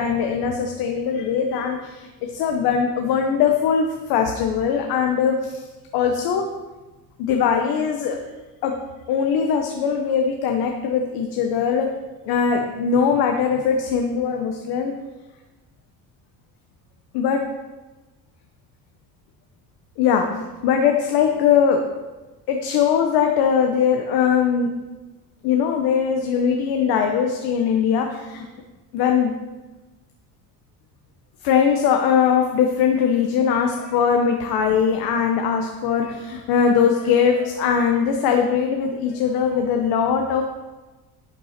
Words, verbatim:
and in a sustainable way, then it's a won- wonderful festival. And uh, also, Diwali is a only festival where we connect with each other, uh, no matter if it's Hindu or Muslim. But yeah, but it's like uh, it shows that uh, there, um, you know, there is unity in diversity in India when friends o- of different religion ask for mithai and ask for uh, those gifts, and they celebrate with each other with a lot of